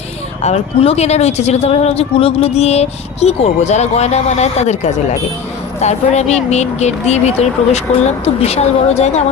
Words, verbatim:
আবার কুলো কেনারও ইচ্ছা ছিল, তো আমরা ভাবলাম যে কুলোগুলো দিয়ে কী করবো, যারা গয়না বানায় তাদের কাজে লাগে। তারপরে আমি মেন গেট দিয়ে ভিতরে প্রবেশ করলাম, তো বিশাল বড় জায়গা।